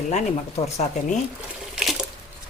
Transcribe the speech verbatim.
ಎಲ್ಲ ನಿಮಗೆ ತೋರ್ಸಾತೇನಿ.